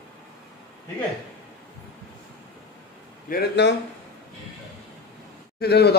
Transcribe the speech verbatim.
ठीक है, क्लियर इतना?